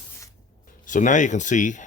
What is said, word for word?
So now you can see